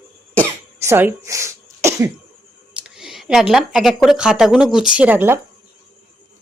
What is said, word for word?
Sorry রাখলাম, এক এক করে খাতাগুলো গুছিয়ে রাখলাম।